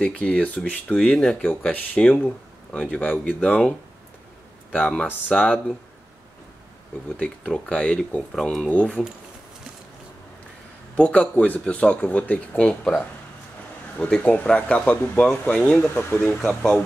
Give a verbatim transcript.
Tem que substituir, né, que é o cachimbo onde vai o guidão. Tá amassado. Eu vou ter que trocar ele e comprar um novo. Pouca coisa, pessoal, que eu vou ter que comprar. Vou ter que comprar a capa do banco ainda para poder encapar o